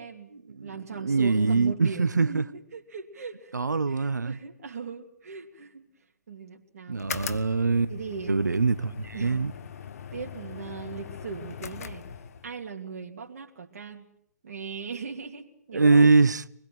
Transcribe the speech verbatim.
Em làm tròn xuống còn Nhỉ? một điểm. Có luôn á hả? Ừ. Còn gì nữa? Nào, Rồi, thế thì trừ điểm thì thôi nhé. biết uh, lịch sử một tí này. Ai là người bóp nát quả cam? Nè, nhớ không? Ê,